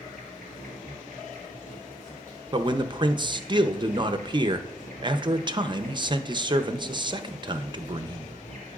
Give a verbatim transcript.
But when the prince still did not appear, after a time he sent his servants a second time to bring him.